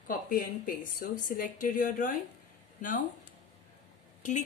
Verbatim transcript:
copy and paste. So selected your drawing. Now click